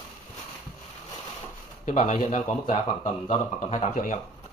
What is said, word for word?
Phiên bản này hiện đang có mức giá khoảng tầm dao động khoảng tầm hai mươi tám triệu anh em.